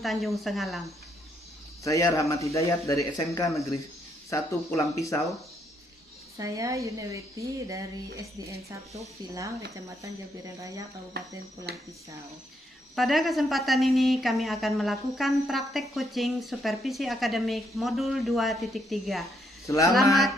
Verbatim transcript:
Tanjung Sengalang. Saya Rahmat Hidayat dari S M K Negeri satu Pulang Pisau. Saya Yuneweti dari S D N satu Pilang, Kecamatan Jabiran Raya, Kabupaten Pulang Pisau. Pada kesempatan ini kami akan melakukan praktek coaching supervisi akademik modul dua titik tiga. Selamat, Selamat